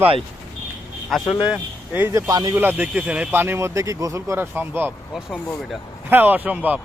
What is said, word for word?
ভাই আসলে এই যে পানিগুলা দেখতেছেন এই পানির মধ্যে কি গোসল করা সম্ভব? অসম্ভব। এটা হ্যাঁ অসম্ভব।